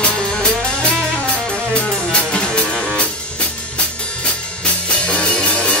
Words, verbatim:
(no speech)